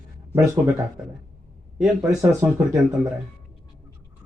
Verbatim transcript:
ಬೆಳೆಸ್ಕೋಬೇಕಾಗ್ತದೆ. ಏನು ಪರಿಸರ ಸಂಸ್ಕೃತಿ ಅಂತಂದರೆ